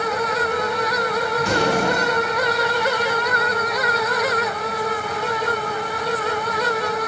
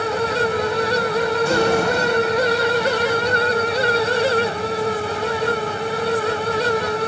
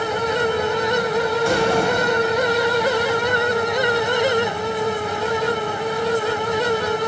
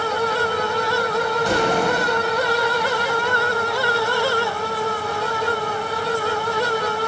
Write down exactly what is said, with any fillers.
(no speech)